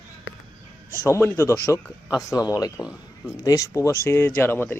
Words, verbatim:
সম্মানিত দর্শক, আসসালামু আলাইকুম। দেশ প্রবাসে যারা আমাদের